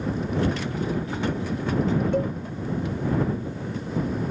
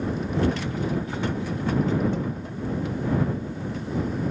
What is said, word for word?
(no speech)